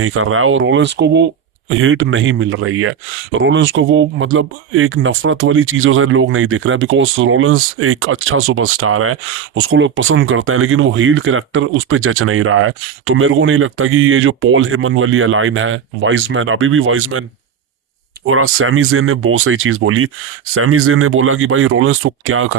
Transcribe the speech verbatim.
नहीं कर रहा है और रोलेंस को वो हेट नहीं मिल रही है। रोलेंस को वो मतलब एक नफरत वाली चीज़ों से लोग नहीं दिख रहे हैं, बिकॉज रोलेंस एक अच्छा सुपरस्टार है, उसको लोग पसंद करते हैं, लेकिन वो हील कैरेक्टर उस पर जच नहीं रहा है। तो मेरे को नहीं लगता कि ये जो पॉल हेमन वाली लाइन है, वाइजमैन, अभी भी वाइजमैन और आज सैमी ज़ेन ने बहुत सही चीज़ बोली। सैमी ज़ेन ने बोला कि भाई रोलेंस तो क्या